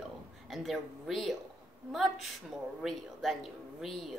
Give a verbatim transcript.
and they're real, much more real than you realize.